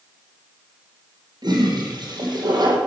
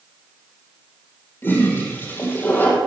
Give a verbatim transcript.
(no speech)